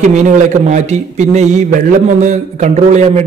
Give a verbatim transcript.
മീനുകളെയൊക്കെ മാറ്റി പിന്നെ ഈ വെള്ളം ഒന്ന് കൺട്രോൾ ചെയ്യാൻ വേണ്ടി